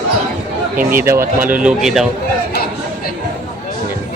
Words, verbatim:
Hindi daw at malulugi daw.